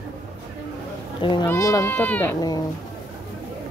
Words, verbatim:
Dengan ngamu lantar enggak nih?